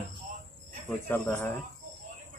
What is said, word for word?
वो चल रहा है।